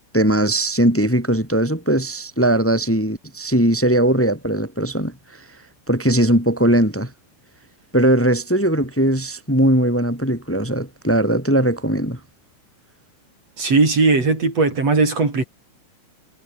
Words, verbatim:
temas científicos y todo eso, pues la verdad sí, sí sería aburrida para esa persona, porque sí es un poco lenta. Pero el resto yo creo que es muy, muy buena película, o sea, la verdad te la recomiendo. Sí, sí, ese tipo de temas es complicado.